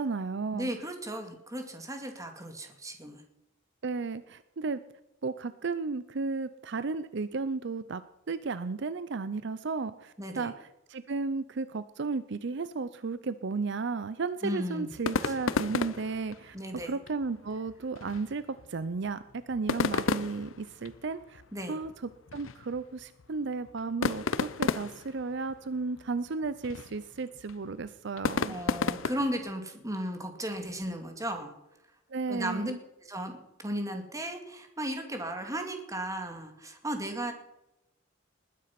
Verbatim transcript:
잖아요. 네 그렇죠. 그렇죠. 사실 다 그렇죠 지금은. 네. 근데 뭐 가끔 그 다른 의견도 납득이 안 되는 게 아니라서 그러니까 네네. 지금 그 걱정을 미리 해서 좋을 게 뭐냐. 현실을 좀 음. 즐겨야 되는데 어 네네. "그렇게 하면 너도 안 즐겁지 않냐." 약간 이런 말이 있을 땐 네. '아 저 좀 그러고 싶은데 마음을 어떻게 다스려야 좀 단순해질 수 있을지 모르겠어요.' 어 그런 게 좀 음 걱정이 되시는 거죠? 그 네. 남들께서 본인한테 막 이렇게 말을 하니까 아 내가